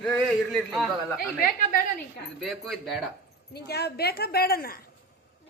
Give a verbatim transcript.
ಇರ್ಲಿ ಇರ್ಲಿ ಬೇಕಾ ಬೇಡ ನಿಂಕ ಇದು ಬೇಕು ಇದು ಬೇಡ ನಿಂಗೆ ಯಾವ ಬೇಕಾ ಬೇಡನಾ